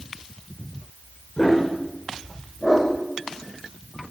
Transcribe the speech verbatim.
(no speech)